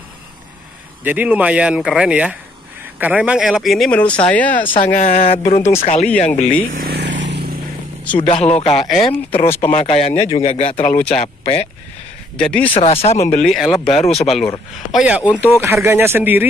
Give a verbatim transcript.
Jadi lumayan keren ya. Karena memang elep ini menurut saya sangat beruntung sekali yang beli. Sudah low K M, terus pemakaiannya juga gak terlalu capek. Jadi serasa membeli elep baru Sobat Lur. Oh ya, untuk harganya sendiri